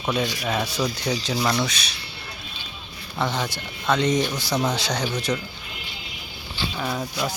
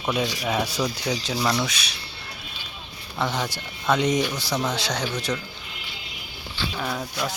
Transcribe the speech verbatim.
সকলের শ্রদ্ধেয় একজন মানুষ আলহাজ আলী ওসামা সাহেব হুজুর। তো